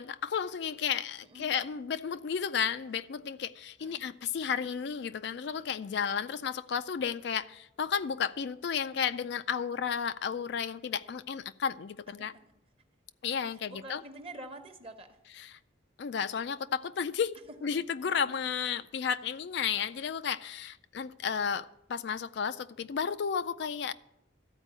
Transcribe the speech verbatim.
Nah, aku langsung yang kayak kayak bad mood gitu kan, bad mood yang kayak, "Ini apa sih hari ini?" Gitu kan. Terus aku kayak jalan, terus masuk kelas tuh udah yang kayak tahu kan buka pintu yang kayak dengan aura aura yang tidak mengenakan gitu kan, Kak. Iya, yang kayak gitu. Buka pintunya dramatis gak, Kak? Enggak, soalnya aku takut nanti ditegur sama pihak ininya ya. Jadi aku kayak nan eee, pas masuk kelas tutup pintu baru tuh aku kayak